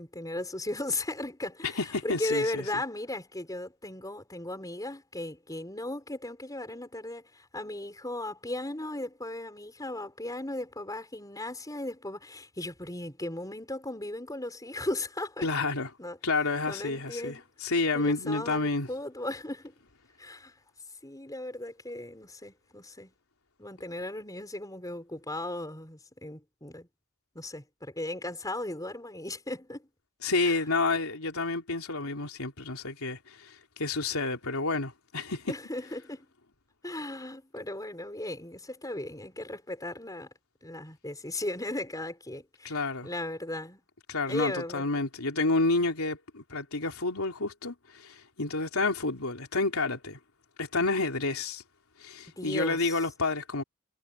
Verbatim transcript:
tener a sus hijos cerca, porque de Sí, sí, sí. verdad, mira, es que yo tengo, tengo amigas que, que no, que tengo que llevar en la tarde a mi hijo a piano y después a mi hija va a piano y después va a gimnasia y después va... Y yo, pero ¿y en qué momento conviven con los hijos, sabes? Claro, No, claro, es no lo así, es así. entiendo. Sí, a Y mí, los yo sábados el también. fútbol. Sí, la verdad que no sé, no sé. Mantener a los niños así como que ocupados, en- no sé, para que lleguen cansados y duerman y Sí, no, eh, yo también pienso lo mismo siempre, no sé qué, qué sucede, pero bueno. Pero bueno, bien, eso está bien. Hay que respetar la- las decisiones de cada quien, Claro, la verdad. claro, no, Oye, bu- totalmente. Yo tengo un niño que practica fútbol justo, y entonces está en fútbol, está en karate, está en ajedrez. Y yo le digo a los Dios, padres como